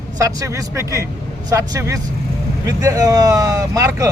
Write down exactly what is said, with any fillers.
सातशे वीस पैकी सातशे वीस विद्या मार्क